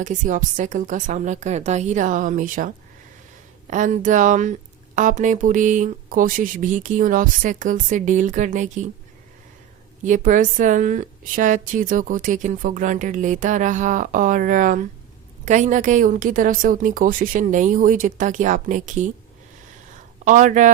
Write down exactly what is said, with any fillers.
किसी ऑब्स्टेकल का सामना करता ही रहा हमेशा। एंड um, आपने पूरी कोशिश भी की उन ऑब्स्टेकल से डील करने की। ये पर्सन शायद चीज़ों को टेकन फॉर ग्रांटेड लेता रहा और um, कहीं ना कहीं उनकी तरफ से उतनी कोशिशें नहीं हुई जितना कि आपने की। और